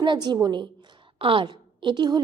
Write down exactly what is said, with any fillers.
আপনার জীবনে। আর এটি হলো